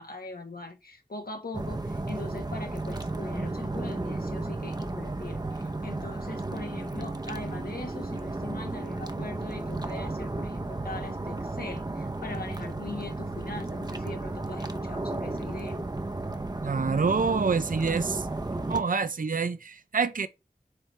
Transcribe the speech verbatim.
a devaluar poco a poco, entonces para que pues tu dinero circule tienes sí o sí que invertir. Entonces, por ejemplo, además de eso, si no estoy mal, también me acuerdo de que puedes hacer, por ejemplo, tablas de Excel para manejar tu dinero, tus finanzas. No sé si de pronto tú has escuchado sobre esa idea. Claro, esa idea es, joda, esa idea, ¿sabes qué?